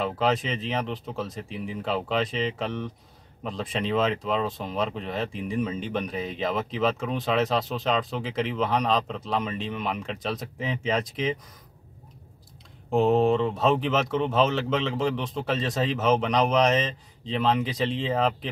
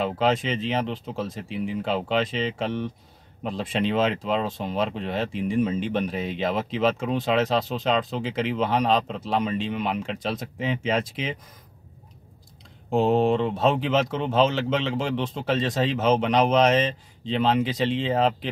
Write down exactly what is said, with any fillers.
अवकाश है। जी हाँ दोस्तों, कल से तीन दिन का अवकाश है। कल मतलब शनिवार, इतवार और सोमवार को जो है तीन दिन मंडी बंद रहेगी। आवक की बात करूँ, साढ़े सात सौ से आठ सौ के करीब वाहन आप रतलाम मंडी में मानकर चल सकते हैं प्याज के। और भाव की बात करूँ, भाव लगभग लगभग दोस्तों कल जैसा ही भाव बना हुआ है। ये मान के चलिए आपके